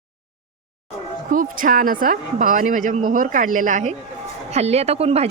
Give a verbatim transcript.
खूप छान असा भावाने माझ्या मोहोर काढलेला आहे. हल्ली आता कोण भाजी